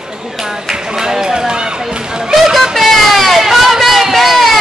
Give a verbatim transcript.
Kemarin kalau saya